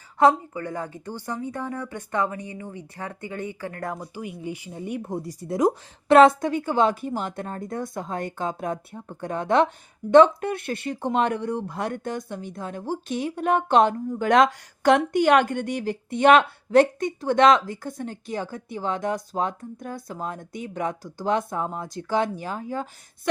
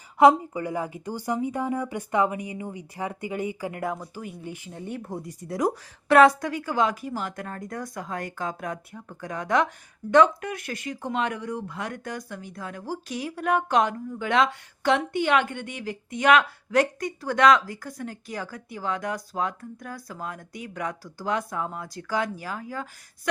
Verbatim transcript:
ಹಮ್ಮಿಕೊಳ್ಳಲಾಗಿತ್ತು. ಸಂವಿಧಾನ ಪ್ರಸ್ತಾವನೆಯನ್ನು ವಿದ್ಯಾರ್ಥಿಗಳೇ ಕನ್ನಡ ಮತ್ತು ಇಂಗ್ಲಿಷಿನಲ್ಲಿ ಬೋಧಿಸಿದರು. ಪ್ರಾಸ್ತಾವಿಕವಾಗಿ ಮಾತನಾಡಿದ ಸಹಾಯಕ ಪ್ರಾಧ್ಯಾಪಕರಾದ ಡಾಕ್ಟರ್ ಶಶಿಕುಮಾರ್ ಅವರು, ಭಾರತ ಸಂವಿಧಾನವು ಕೇವಲ ಕಾನೂನುಗಳ ಕಂತಿಯಾಗಿರದೆ ವ್ಯಕ್ತಿಯ ವ್ಯಕ್ತಿತ್ವದ ವಿಕಸನಕ್ಕೆ ಅಗತ್ಯವಾದ ಸ್ವಾತಂತ್ರ್ಯ, ಸಮಾನತೆ, ಭ್ರಾತೃತ್ವ, ಸಾಮಾಜಿಕ ನ್ಯಾಯ